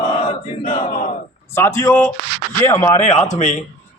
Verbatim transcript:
जिंदाबाद। साथियों, ये हमारे हाथ में